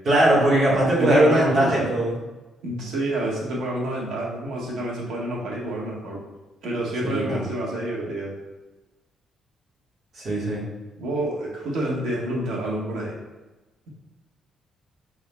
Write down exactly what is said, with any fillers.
Claro, porque capaz te puede dar una ventaja y todo. Sí, a veces te puede dar una ventaja, como así también se puede enojar y jugar mejor. Pero siempre Sí, me- se me hace divertido. sí, sí. Vos, eh, justamente te iba a preguntar algo por ahí.